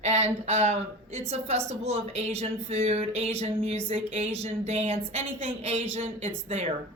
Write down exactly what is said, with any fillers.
And uh, it's a festival of Asian food, Asian music, Asian dance, anything Asian, it's there.